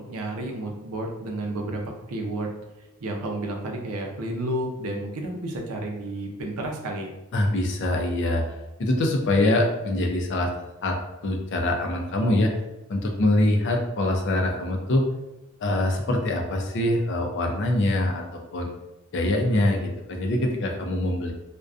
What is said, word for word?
nyari mood board dengan beberapa keyword yang kamu bilang tadi kayak clean look dan mungkin aku bisa cari di Pinterest kali? Ah, bisa, iya. Itu tuh supaya menjadi salah satu cara aman kamu ya, untuk melihat pola selera kamu tuh, eee, seperti apa sih, eee, warnanya ataupun gayanya gitu kan. Jadi ketika kamu membeli